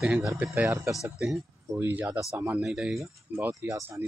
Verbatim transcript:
हैं, घर पे तैयार कर सकते हैं, कोई ज़्यादा सामान नहीं लगेगा, बहुत ही आसानी